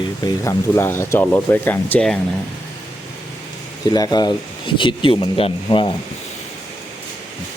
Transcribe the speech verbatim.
ไปทำธุระจอดรถไว้กลางแจ้งนะฮะทีแรกก็คิดอยู่เหมือนกันว่า